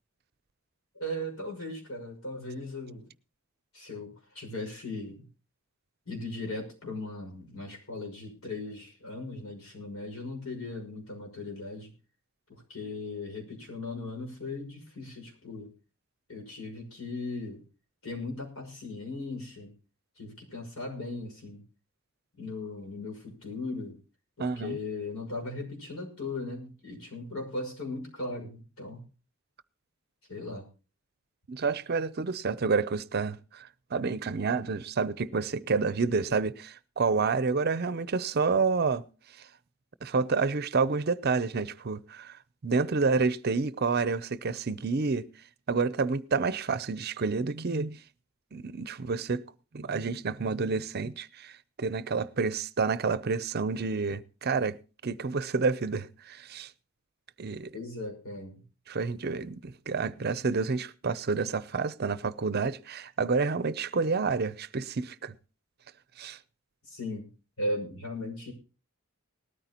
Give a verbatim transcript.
É, talvez, cara, talvez eu, se eu tivesse ido direto para uma, uma escola de três anos, né, de ensino médio, eu não teria muita maturidade, porque repetir o nono ano foi difícil, tipo, eu tive que ter muita paciência, tive que pensar bem, assim, no, no meu futuro, porque Aham. eu não estava repetindo à toa, né, e tinha um propósito muito claro, então, sei lá. Então acho que vai dar tudo certo agora que você tá, tá bem encaminhado, sabe o que que você quer da vida, sabe qual área. Agora realmente é só falta ajustar alguns detalhes, né? Tipo, dentro da área de T I, qual área você quer seguir. Agora tá muito, tá mais fácil de escolher do que hum, tipo, você, a gente, né, como adolescente, ter naquela press, tá naquela pressão de, cara, o que que eu vou ser da vida? E Pois é, cara. tipo, a gente, gra- graças a Deus a gente passou dessa fase, tá na faculdade. Agora é realmente escolher a área específica. Sim, é, realmente.